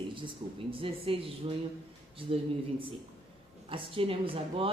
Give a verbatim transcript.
Desculpa, em dezesseis de junho de dois mil e vinte e cinco. Assistiremos agora